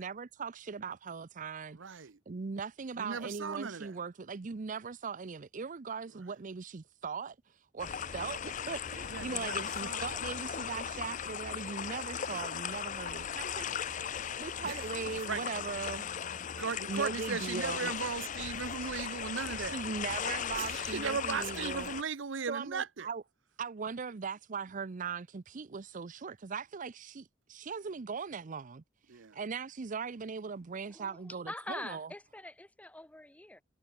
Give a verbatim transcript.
never talk shit about Peloton. Right. Nothing about anyone she worked with. Like, you never saw any of it. Irregardless right. of what maybe she thought or felt. You know, like if she thought maybe she got shafted or whatever, you never saw it. You never heard it. We tried to wave, right. whatever. Courtney, no Courtney said she deal. never involved Steven from Legal or none of that. She never involved Steven. She never involved Steven from Legal here so or nothing. I, I wonder if that's why her non-compete was so short. Because I feel like she she hasn't been gone that long. Yeah. And now she's already been able to branch out and go to uh-uh. Tonal. It's been a, it's been over a year.